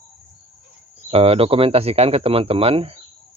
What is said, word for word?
uh, dokumentasikan ke teman-teman